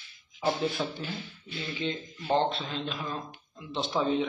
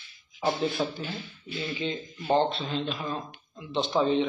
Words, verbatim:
आप देख सकते हैं ये इनके बॉक्स हैं जहाँ दस्तावेज